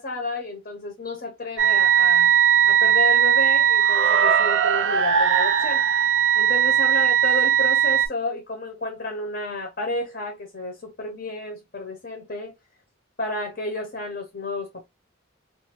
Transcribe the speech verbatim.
y entonces no se atreve a, a, a perder el bebé, y entonces decide tener mi gato en adopción. Entonces habla de todo el proceso y cómo encuentran una pareja que se ve súper bien, súper decente, para que ellos sean los nuevos papás